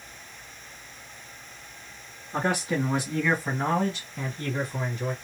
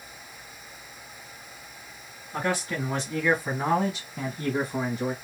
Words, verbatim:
Augustine was eager for knowledge and eager for enjoyment.